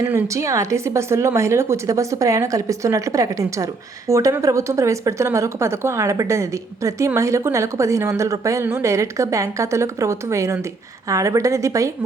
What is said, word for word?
నుంచి ఆర్టీసీ బస్సుల్లో మహిళలకు ఉచిత బస్సు ప్రయాణం కల్పిస్తున్నట్లు ప్రకటించారు. కూటమి ప్రభుత్వం ప్రవేశపెడుతున్న మరొక పథకం ఆడబిడ్డ నిధి. ప్రతి మహిళకు నెలకు పదిహేను వందల రూపాయలను డైరెక్ట్గా బ్యాంక్ ఖాతాలోకి ప్రభుత్వం వేయనుంది. ఆడబిడ్డ నిధిపై